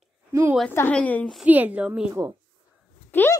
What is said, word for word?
No, estás en el infierno, amigo. ¿Qué?